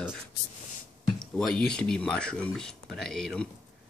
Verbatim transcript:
of what used to be mushrooms, but I ate them.